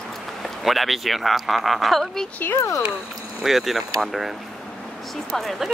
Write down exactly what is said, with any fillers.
Would that be cute, huh? That would be cute. Look at Dina pondering. She's pondering. Look at